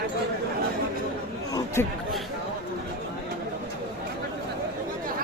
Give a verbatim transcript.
ঠিক